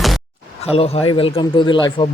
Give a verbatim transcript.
hello hi welcome to the life of